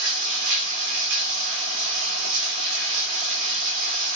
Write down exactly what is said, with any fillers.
(no speech)